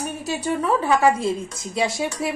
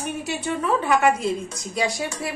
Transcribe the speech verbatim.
মিনিটের জন্য ঢাকা দিয়ে দিচ্ছি। গ্যাসের ফ্লেম